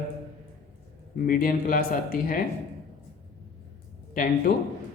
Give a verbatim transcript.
median class आती है ten to